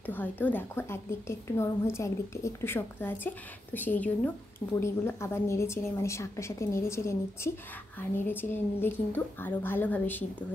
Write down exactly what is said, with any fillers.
তো হয়তো দেখো একদিকটা একটু নরম হয়েছে, একদিকটা একটু শক্ত আছে। তো সেই জন্য বড়িগুলো আবার নেড়ে চেড়ে মানে শাকটার সাথে নেড়ে চেড়ে নিচ্ছি। আর নেড়ে চেড়ে নিলে কিন্তু আরও ভালোভাবে সিদ্ধ হয়ে